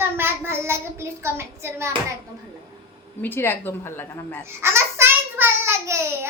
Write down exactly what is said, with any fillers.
তোর ম্যাথ ভালো লাগে প্লিজ কমেন্ট করবে। আমার একদম ভালো লাগে না। মিঠির একদম ভালো লাগে না ম্যাথ। আমার সায়েন্স ভালো লাগে।